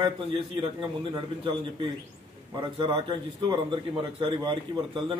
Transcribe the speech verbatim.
ప్రయత్నం చేసి ఈ రకంగా ముందు నడిపించాలని చెప్పి మరొకసారి ఆకాంక్షిస్తూ వారందరికీ మరొకసారి వారికి వారి తల్లిదండ్రులు